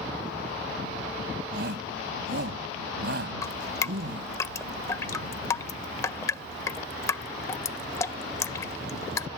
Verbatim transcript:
(no speech)